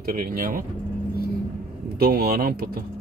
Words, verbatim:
Treniamo. Do una rampa.